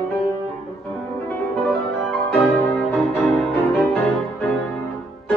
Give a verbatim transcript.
(no speech)